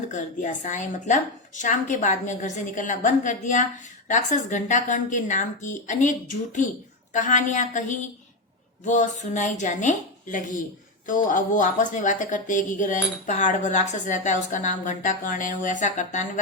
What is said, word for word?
कर दिया। साय मतलब शाम के बाद में घर से निकलना बंद कर दिया। राक्षस घंटाकर्ण के नाम की अनेक झूठी कहानियां कही वो सुनाई जाने लगी। तो अब वो आपस में बातें करते हैं कि पहाड़ पर राक्षस रहता है, उसका नाम घंटाकर्ण है, वो ऐसा करता है।